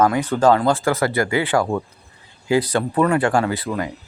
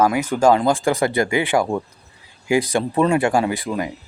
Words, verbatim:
आम्ही सुद्धा अण्वस्त्र सज्ज देश आहोत हे संपूर्ण जगानं विसरू नये.